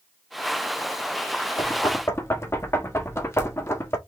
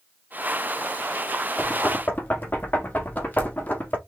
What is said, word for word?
(no speech)